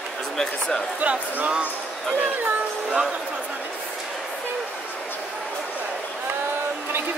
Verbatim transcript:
لازم ناخذ ساعة. No. Okay. Welcome to